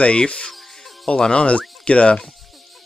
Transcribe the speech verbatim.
safe. Hold on, I want to get a